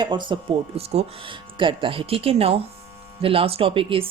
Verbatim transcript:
और सपोर्ट उसको करता है। ठीक है, now the last topic is